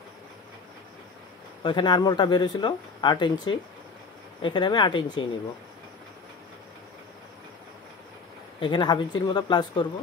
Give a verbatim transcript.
ওইখানে আর্মলটা বেরোছিল আট ইঞ্চি, এখানে আমি আট ইঞ্চি নিব। এখানে হাফ ইঞ্চির মতো প্লাস করব।